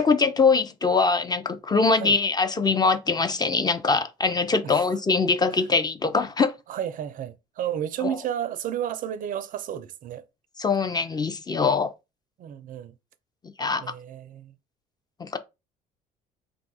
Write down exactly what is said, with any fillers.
くちゃ遠い人は、なんか車はい。で遊び回ってましたね。なんか、あの、ちょっと温泉出かけたりとか。はいはいはい。あ、めちゃめちゃ、それはそれで良さそうですね。そうなんですよ。うんうん。いや、ええ。なんか